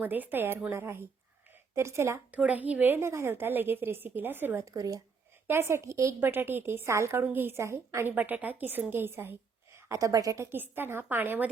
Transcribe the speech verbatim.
मध्येच तयार होणार आहे. तर चला थोडाही वेळ न घालवता लगेच रेसिपीला सुरुवात करूया. त्यासाठी एक बटाटे इथे साल काढून घ्यायचा आहे आणि बटाटा किसून घ्यायचा आहे. आता बटाटा किसताना पाण्यामध्ये